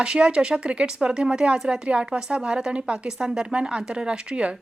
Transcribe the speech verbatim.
आशिया चषक क्रिकेट स्पर्धेमध्ये आज रात्री आठ वाजता भारत आणि पाकिस्तान दरम्यान आंतरराष्ट्रीय